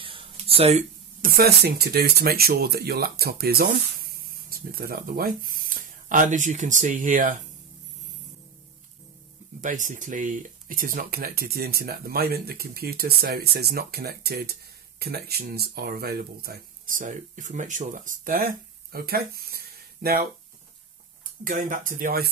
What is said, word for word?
So the first thing to do is to make sure that your laptop is on. Let's move that out of the way. And as you can see here, basically it is not connected to the internet at the moment, the computer, so it says not connected, connections are available though. So if we make sure that's there, okay. Now going back to the iPhone,